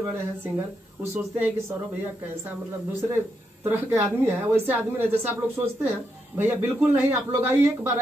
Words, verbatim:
बड़े हैं सिंगर, वो सोचते हैं कि सौरभ भैया कैसा मतलब दूसरे तरह के आदमी है, वैसे आदमी नहीं जैसे आप लोग सोचते हैं। भैया बिल्कुल नहीं, आप लोग आइए एक बार